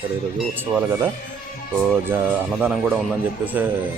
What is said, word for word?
సరే ఈరోజు ఉత్సవాలు కదా, సో జ అన్నదానం కూడా ఉందని చెప్పేసి